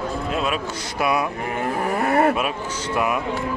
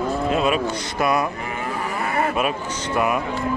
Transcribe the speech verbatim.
Ya, bara qışda, bara qışda